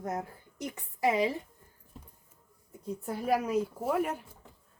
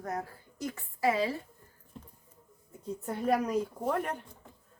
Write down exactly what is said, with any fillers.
верх ікс ель. Такий цегляний колір.